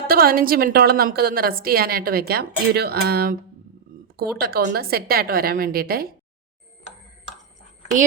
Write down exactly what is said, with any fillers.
പത്ത് പതിനഞ്ച് മിനിറ്റോളം നമുക്കതൊന്ന് റെസ്റ്റ് ചെയ്യാനായിട്ട് വെക്കാം, ഈ ഒരു കൂട്ടൊക്കെ ഒന്ന് സെറ്റായിട്ട് വരാൻ വേണ്ടിയിട്ട്. ഈ